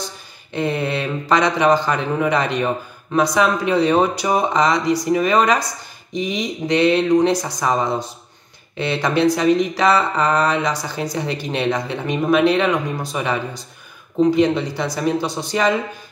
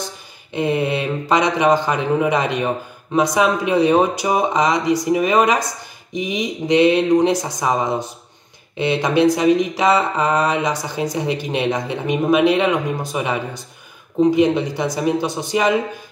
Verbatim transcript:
eh, para trabajar en un horario más amplio de ocho a diecinueve horas y de lunes a sábados. Eh, también se habilita a las agencias de quinelas de la misma manera, en los mismos horarios, cumpliendo el distanciamiento social